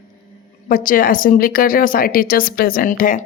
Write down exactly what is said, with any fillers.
बच्चे असेंबली कर रहे हैं और सारे टीचर्स प्रेजेंट हैं।